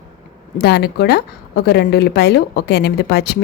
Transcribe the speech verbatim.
దానికి కూడా ఒక రెండు ఉల్లిపాయలు, ఒక ఎనిమిది పచ్చిమిర్చి